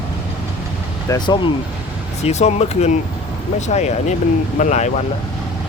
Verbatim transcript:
แต่ส้มสีส้มเมื่อคืนไม่ใช่อ่ะอันนี้มันมันหลายวันแล้ว